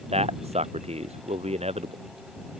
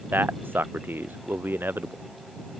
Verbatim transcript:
That, Socrates, will be inevitable.